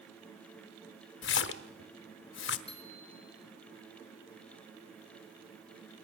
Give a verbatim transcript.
(no speech)